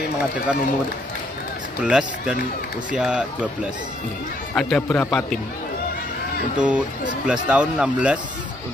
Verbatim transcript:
Mengadakan umur sebelas dan usia dua belas. Ada berapa tim? Untuk sebelas tahun enam belas,